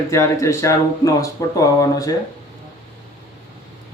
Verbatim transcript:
ત્યારે ચાર ફૂટનો હસપટ્ટો આવવાનો છે।